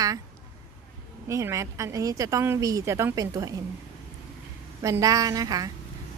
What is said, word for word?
นี่เห็นไหมอันนี้จะต้อง V จะต้องเป็นตัว N แวนด้านะคะ